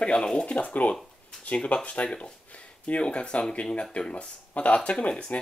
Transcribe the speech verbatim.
ぱりあの大きな袋を真空パックしたいよというお客さん向けになっております。また圧着面ですね。